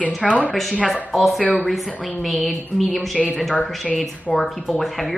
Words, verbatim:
skin tone, but she has also recently made medium shades and darker shades for people with heavier